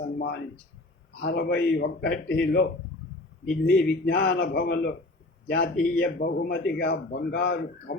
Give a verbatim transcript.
సన్మానించి అరవై ఒకటిలో ఢిల్లీ విజ్ఞాన భవన్లో జాతీయ బహుమతిగా బంగారు